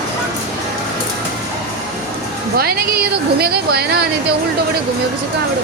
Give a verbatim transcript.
भएन कि यो त घुमेकै भएन अनि त्यो उल्टोपट्टि घुमेपछि कहाँबाट